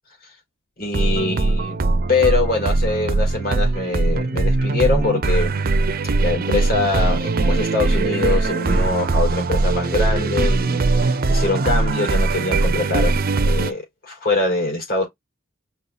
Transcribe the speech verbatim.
Y, pero bueno, hace unas semanas me, me despidieron porque la empresa, como es Estados Unidos, se unió a otra empresa más grande y hicieron cambios, ya no querían contratar eh, fuera de, de Estados